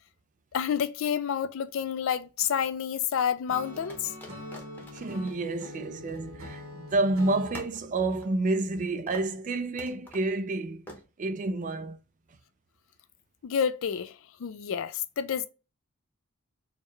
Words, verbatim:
And they came out looking like shiny, sad mountains. Yes, yes, yes. The muffins of misery. I still feel guilty eating one. Guilty. Yes, the